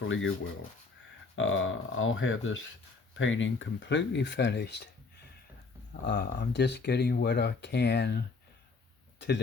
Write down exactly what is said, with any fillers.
Hopefully you will. Uh, I'll have this painting completely finished. Uh, I'm just getting what I can